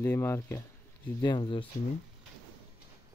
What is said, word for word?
Le marka judayam zo'r semen.